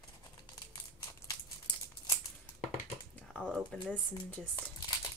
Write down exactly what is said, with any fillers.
I'll open this and just